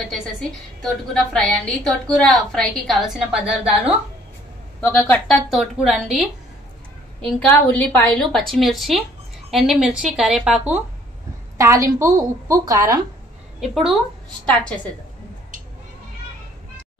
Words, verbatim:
వచ్చేసేసి తోటకూర ఫ్రై అండి. తోటకూర ఫ్రైకి కావాల్సిన పదార్థాలు ఒక కట్ట తోటకూర అండి, ఇంకా ఉల్లిపాయలు, పచ్చిమిర్చి, ఎండిమిర్చి, కరివేపాకు, తాలింపు, ఉప్పు, కారం. ఇప్పుడు స్టార్ట్ చేసేద్దాం.